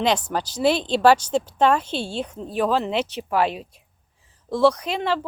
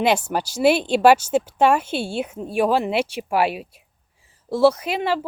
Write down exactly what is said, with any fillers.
несмачний, і бачите, птахи їх, його не чіпають. Лохина